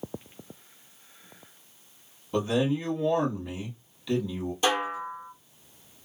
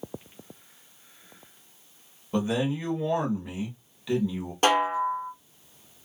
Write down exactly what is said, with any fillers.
But then you warned me, didn't you?